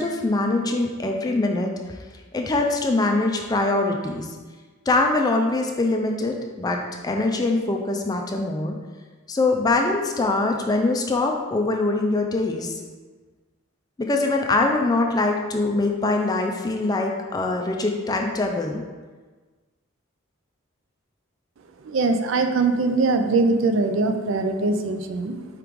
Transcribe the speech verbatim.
of managing every minute, it helps to manage priorities. Time will always be limited, but energy and focus matter more. So balance starts when you stop overloading your days. Because even I would not like to make my life feel like a rigid timetable. Yes, I completely agree with your idea of prioritization.